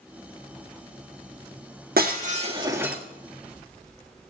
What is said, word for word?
(no speech)